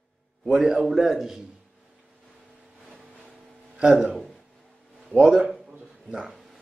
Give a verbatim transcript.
ولأولاده. هذا هو واضح؟ نعم.